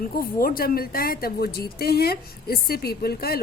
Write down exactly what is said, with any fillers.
उनको वोट जब मिलता है तब वो जीतते हैं। इससे पीपल का